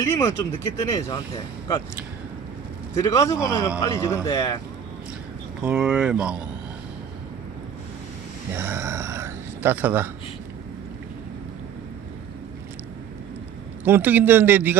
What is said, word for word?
님은 좀 늦게 뜨네요 저한테. 그러니까 들어가서 보면은 아... 빨리 지근데. 홀망. 야 따뜻하다. 그럼 뜨긴 뜨는데 네가